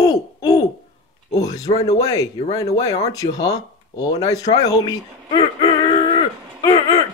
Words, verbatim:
Oh, oh, oh, he's running away. You're running away, aren't you, huh? Oh, nice try, homie. Uh, uh.